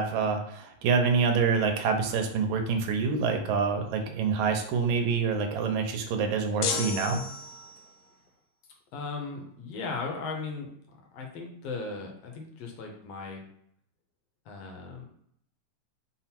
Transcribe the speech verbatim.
Uh, do you have any other like habits that's been working for you, like uh, like in high school maybe or like elementary school that doesn't work for you now? Um, yeah, I, I mean, I think the I think just like my um